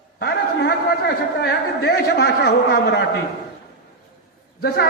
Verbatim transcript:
फारच महत्वाचा शब्द आहे की देशभाषा हो का मराठी. जसा